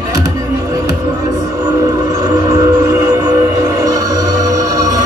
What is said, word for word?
(no speech)